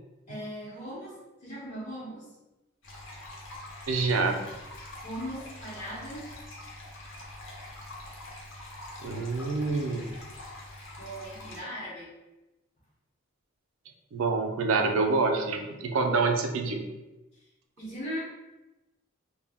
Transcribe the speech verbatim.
É, hummus. Você já comeu hummus? Já. Hummus palhado. Hum, Ou em comida árabe. bom, cuidado, eu gosto. E qual, da onde você pediu? Pedi na